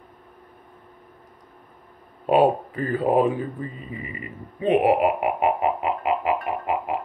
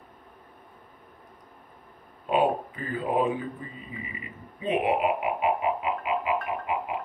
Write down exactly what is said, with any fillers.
Happy Halloween!